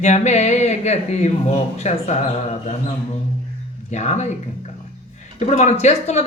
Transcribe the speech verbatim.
జ్ఞమే గతి మోక్ష సాధనము. జ్ఞానయుక్తం కావాలి. ఇప్పుడు మనం చేస్తున్నది